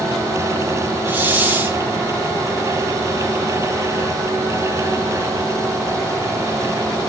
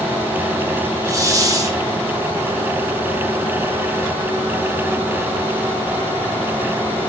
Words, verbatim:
(no speech)